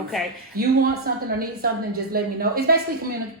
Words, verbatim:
Okay, you want something or need something, just let me know. It's basically communi-